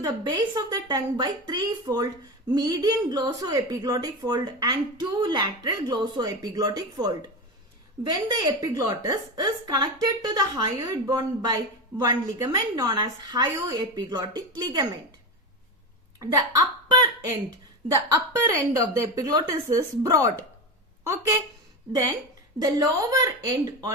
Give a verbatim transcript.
the base of the tongue by three-fold median glossoepiglottic fold and two lateral glossoepiglottic fold. When the epiglottis is connected to the hyoid bone by one ligament known as hyoepiglottic ligament. The upper end, the upper end of the epiglottis is broad. Okay. Then the lower end